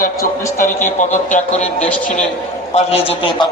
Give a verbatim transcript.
চব্বিশ তারিখে পদত্যাগ করে দেশ ছেড়ে পালিয়ে যেতে